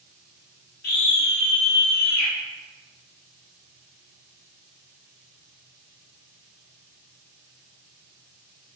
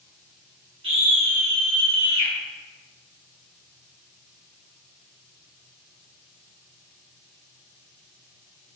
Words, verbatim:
(no speech)